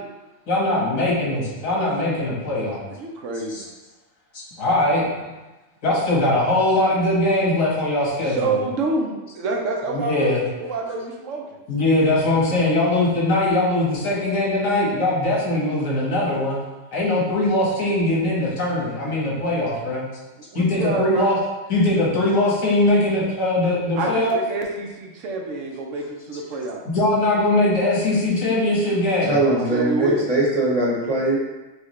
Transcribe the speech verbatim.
Y'all not making this. Y'all not making the playoffs. You crazy. All right. Y'all still got a whole lot of good games left on y'all schedule. So do. See, that, that's how yeah. Yeah, that's what I'm saying. Y'all lose tonight. Y'all lose the second game tonight. Y'all definitely losing another one. Ain't no three-loss team getting in the tournament. I mean the playoffs, bro. You think a three-loss? You think a three-loss team making the uh, the, the playoffs? I think the S E C champion gonna make it to the playoffs. Y'all not gonna make the S E C championship game. Tell them, man. They still gotta play.